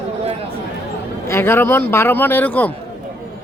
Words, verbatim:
এগারো মন বারো মন এরকম